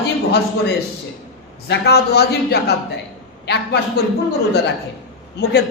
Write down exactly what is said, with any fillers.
ওয়াজিব হজ করে এসছে, যাকাত ওয়াজিব, যাকাত দেয়, এক মাস পরিপূর্ণ রোজা রাখে, মুখে